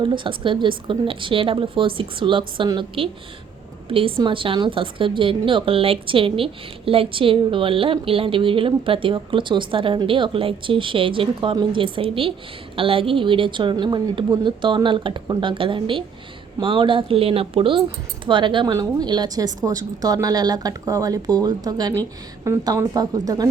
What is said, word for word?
Subscribe చేసుకోండి. Next ఏ double four six vlogs అన్నకి please మా ఛానల్ సబ్స్క్రైబ్ చేయండి. ఒక లైక్ చేయండి. లైక్ చేయడం వల్ల ఇలాంటి వీడియోలు ప్రతి ఒక్కరు చూస్తారండి. ఒక లైక్ చేసి షేర్ చేయండి, కామెంట్ చేసేయండి. అలాగే ఈ వీడియో చూడండి. మన ఇంటి ముందు తోరణాలు కట్టుకుంటాం కదండి. మామిడాకులు లేనప్పుడు త్వరగా మనం ఇలా చేసుకోవచ్చు. తోరణాలు ఎలా కట్టుకోవాలి, పువ్వులతో కానీ మనం తమలపాకులతో కానీ